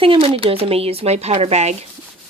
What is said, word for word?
thing I'm going to do is I'm going to use my powder bag